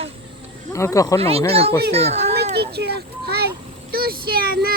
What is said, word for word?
Ako, konong, hen, poste.